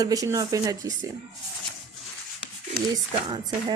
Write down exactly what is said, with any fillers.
Conservation of energy से। ये इसका आंसर है।